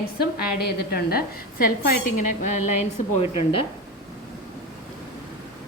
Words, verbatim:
ലൈൻസും add ചെയ്തിട്ടുണ്ട്. സെൽഫായിട്ട് ഇങ്ങനെ lines പോയിട്ടുണ്ട്.